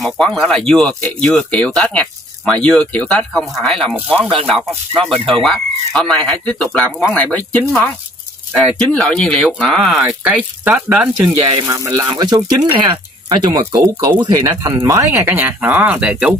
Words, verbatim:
một món nữa là dưa dưa kiệu Tết nha. Mà dưa kiệu Tết không phải là một món đơn độc, nó bình thường quá. Hôm nay hãy tiếp tục làm cái món này với chín món, chín loại nguyên liệu. Đó, cái Tết đến xuân về mà mình làm cái số chín này ha. Nói chung là cũ cũ thì nó thành mới nha cả nhà. Đó, để cũ